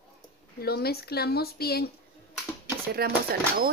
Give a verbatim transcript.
Lo mezclamos bien y cerramos a la olla.